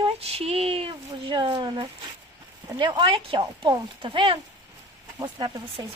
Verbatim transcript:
Ativo, Jana. Entendeu? Olha aqui, ó, o ponto, tá vendo? Vou mostrar pra vocês.